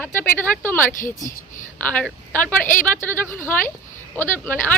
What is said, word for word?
বাচ্চা পেটে থাকতেও মার খেয়েছি। আর তারপর এই বাচ্চাটা যখন হয় ওদের মানে আর